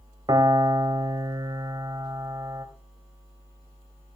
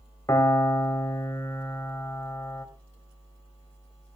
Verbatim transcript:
(no speech)